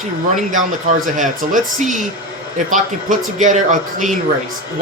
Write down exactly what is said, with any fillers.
running down the cars ahead. So let's see if I can put together a clean race.